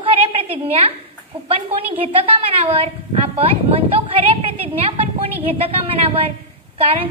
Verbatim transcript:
खरे प्रतिज्ञा पण कोणी घेतं का मनावर? आपण म्हणतो खरे प्रतिज्ञा पण कोणी घेतं का मनावर? कारण